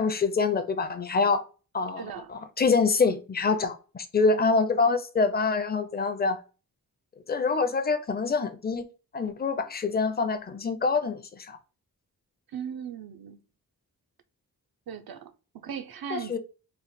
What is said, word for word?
用时间的，对吧？你还要呃推荐信，你还要找师啊，老师帮我写吧，然后怎样怎样。这如果说这个可能性很低，那你不如把时间放在可能性高的那些上。嗯，对的，我可以看。或许